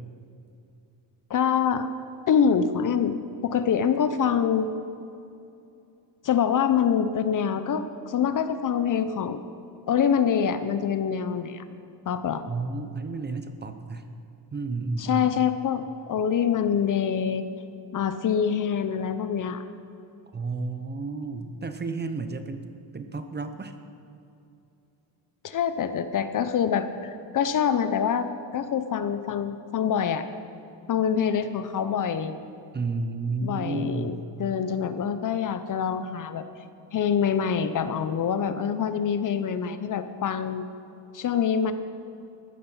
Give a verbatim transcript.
ก็ ของแอม ปกติแอมก็ฟัง จะบอกว่ามันเป็นแนวก็ส่วนมากก็จะฟังเพลงของ Only Monday อ่ะมันจะเป็นแนวไหนอ่ะป๊อปเหรอ อ๋ออันนี้มันเลยน่าจะป๊อปนะอืมอืมอืใช่มใช่พวก Only Monday อ่า Free Hand อะไรพวกเนี้ยอ๋อแต่ฟรีแฮนด์เหมือนจะเป็นเป็นป๊อปร็อกป่ะใช่แต่แต่แต่ก็คือแบบก็ชอบนะแต่ว่าก็คือฟังฟังฟังบ่อยอ่ะฟังเป็นเพลย์ลิสต์ของเขาบ่อยอืบ่อยมเกินจนแบบเออก็อยากจะลองหาแบบเพลงใหม่ๆกับอ๋องดูว่าแบบเออพอจะมีเพลงใหม่ๆที่แบบฟังช่วงนี้